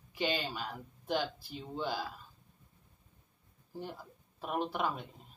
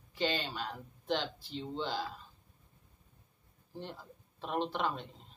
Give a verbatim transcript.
Oke, mantap jiwa. Ini terlalu terang ini.